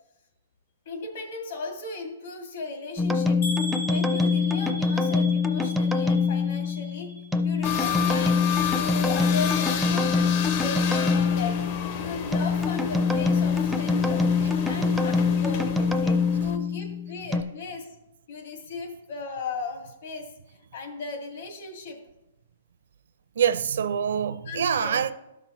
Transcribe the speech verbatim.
Independence also improves your relationship. When you rely on yourself emotionally and financially, you reduce dependency to others and focus purely on your life. You love from the place of strength and not fear, we can say. You give pla- place, you receive uh, space, and the relationship Yes, so becomes yeah, I healthy.